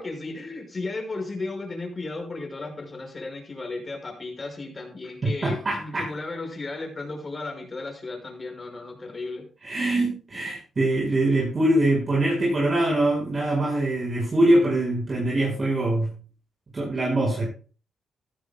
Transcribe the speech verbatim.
Que sí, sí, ya de por sí tengo que tener cuidado porque todas las personas serán equivalentes a papitas y también que con una velocidad le prendo fuego a la mitad de la ciudad también, no, no, no, terrible. De, de, de pu- de ponerte colorado, no- nada más de, de furia, pre- prendería fuego to- la atmósfera.